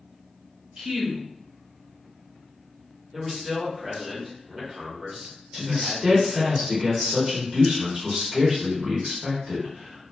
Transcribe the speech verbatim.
Q. There was still a president and a Congress. To be steadfast against such inducements was scarcely to be expected.